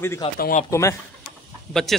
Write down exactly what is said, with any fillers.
भी दिखाता हूँ आपको मैं। बच्चे